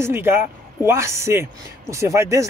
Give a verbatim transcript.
Desligar o A C. Você vai desligar